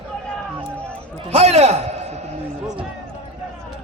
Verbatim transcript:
Haydi.